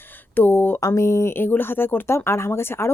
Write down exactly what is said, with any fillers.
তো আমি এগুলো হাতে করতাম। আর আমার কাছে আরও